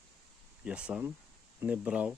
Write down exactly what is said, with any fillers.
Я сам не брав